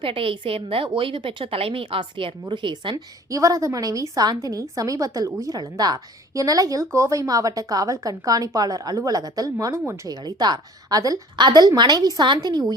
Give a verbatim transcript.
பேட்டையை சேர்ந்த ஓய்வு பெற்ற தலைமை ஆசிரியர் முருகேசன், இவரது மனைவி சாந்தினி சமீபத்தில் உயிரிழந்தார். இந்நிலையில் கோவை மாவட்ட காவல் கண்காணிப்பாளர் அலுவலகத்தில் மனு ஒன்றை அளித்தார். அதில் அதில் மனைவி சாந்தினி